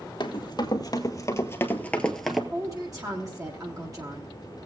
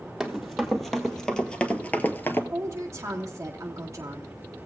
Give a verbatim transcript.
Hold your tongue, said Uncle John.